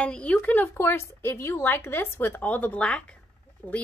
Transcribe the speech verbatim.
And you can, of course, if you like this with all the black,